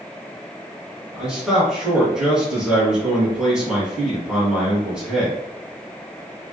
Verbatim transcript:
I stopped short just as I was going to place my feet upon my uncle's head.